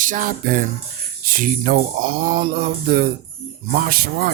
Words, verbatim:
shopping. She know all of the martial arts.